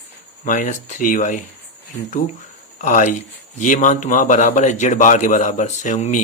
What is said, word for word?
minus three Y into आई, ये मान तुम्हारा बराबर है जेड बार के बराबर से उम्मीद